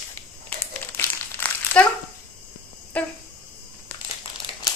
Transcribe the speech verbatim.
ತಗೋ ತಗೋ